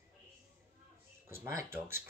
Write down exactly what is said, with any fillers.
Because my dog's